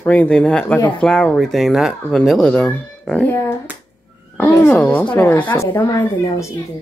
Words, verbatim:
Spring thing, not like yeah. a flowery thing, not vanilla though, right? Yeah. I don't okay, know. So I'm smelling. Yeah, don't mind the nails either.